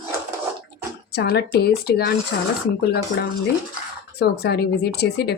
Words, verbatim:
చాలా టేస్ట్గా అండ్ చాలా సింపుల్గా కూడా ఉంది. సో ఒకసారి విజిట్ చేసి